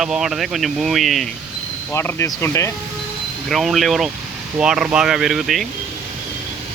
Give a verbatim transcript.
బాగుంటుంది. కొంచెం భూమి వాటర్ తీసుకుంటే గ్రౌండ్ లెవెల్ వాటర్ బాగా పెరుగుతాయి.